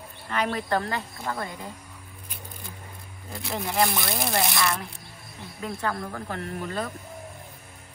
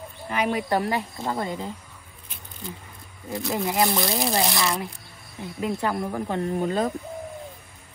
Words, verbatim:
hai mươi tấm đây, các bác có thấy đây. Bên nhà em mới về hàng này. Bên trong nó vẫn còn một lớp.